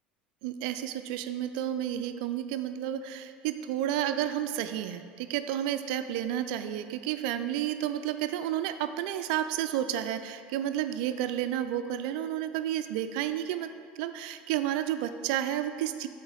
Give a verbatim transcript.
उम, ऐसी सिचुएशन में तो मैं यही कहूँगी कि मतलब कि थोड़ा अगर हम सही हैं, ठीक है? तो हमें स्टेप लेना चाहिए क्योंकि फैमिली तो मतलब कहते हैं उन्होंने अपने हिसाब से सोचा है कि मतलब ये कर लेना, वो कर लेना। उन्होंने कभी ये देखा ही नहीं कि मतलब कि हमारा जो बच्चा है वो किस चीज़